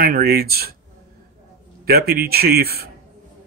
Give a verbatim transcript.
reads, Deputy Chief